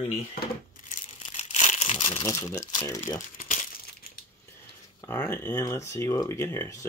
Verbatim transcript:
Rooney. I'm not gonna mess with it. There we go. Alright, and let's see what we get here. So